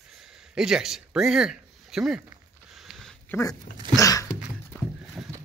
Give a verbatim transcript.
Ajax, bring her here. Come here. Come here.